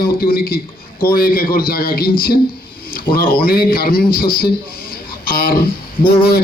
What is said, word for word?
উনি কি কয়েক একর জায়গা কিনছেন, ওনার অনেক গার্মেন্টস আছে আর বড়